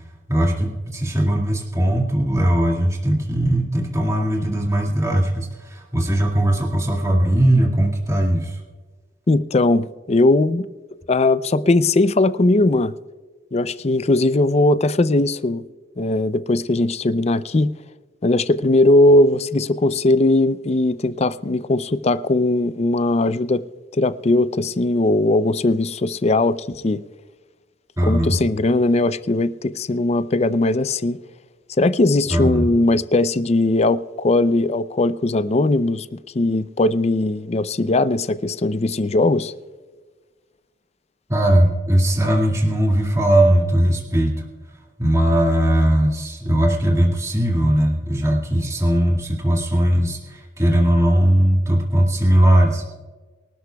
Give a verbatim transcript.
Eu acho que se chegando nesse ponto, Léo, a gente tem que, tem que tomar medidas mais drásticas. Você já conversou com a sua família? Como que tá isso? Então, eu ah, só pensei em falar com minha irmã. Eu acho que, inclusive, eu vou até fazer isso é, depois que a gente terminar aqui. Mas acho que é primeiro eu vou seguir seu conselho e, e tentar me consultar com uma ajuda terapeuta, assim, ou algum serviço social aqui que, como eu tô sem grana, né? Eu acho que vai ter que ser numa pegada mais assim. Será que existe um- uma espécie de alcooli- alcoólicos anônimos que pode me, me auxiliar nessa questão de vício em jogos? Cara, eu sinceramente não ouvi falar muito a respeito, mas eu acho que é bem possível, né? Já que são situações, querendo ou não, tanto quanto similares.